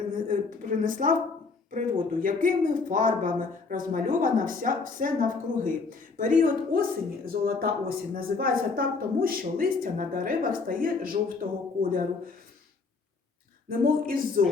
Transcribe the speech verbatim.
принесла природу, якими фарбами розмальована вся, все навкруги. Період осені, золота осінь, називається так, тому що листя на деревах стає жовтого кольору, немов із зору.